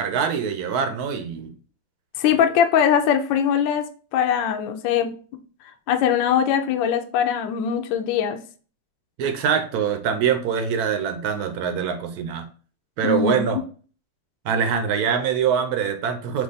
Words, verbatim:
cargar y de llevar, ¿no? Y Sí, porque puedes hacer frijoles para, no sé, hacer una olla de frijoles para muchos días. exacto, también puedes ir adelantando a través de la cocina. Pero Ujú. bueno, Alejandra, ya me dio hambre de tanto